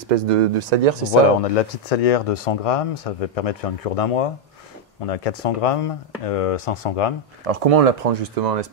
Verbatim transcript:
espèce de, de salière, c'est voilà, ça? Voilà, on a de la petite salière de cent grammes, ça va permettre de faire une cure d'un mois. On a quatre cents grammes, euh, cinq cents grammes. Alors comment on la prend justement,